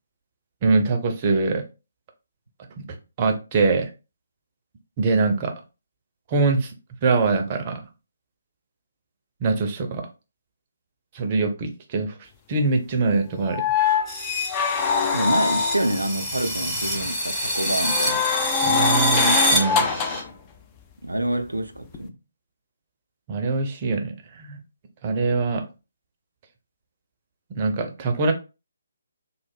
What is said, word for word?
うん、タコスあって、で、なんか、コーンフラワーだから、ナチョスとか、それよく言ってて、普通にめっちゃうまいやつとかあるよ。なんか言ったよね、あの、カルビのプリンとかタコラーメンとか。あー、うん。あれ割と美味しかったね。あれ美味しいよね。あれは、なんか、タコラ